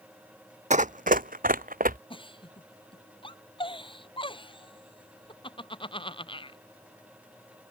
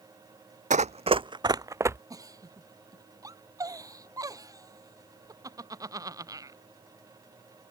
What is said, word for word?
(no speech)